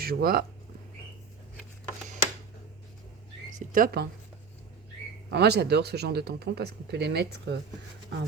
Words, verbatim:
joie. C'est top, hein. Alors moi, j'adore ce genre de tampons parce qu'on peut les mettre à un